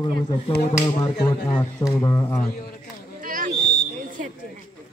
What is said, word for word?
चौदह मार्क चौदह आठ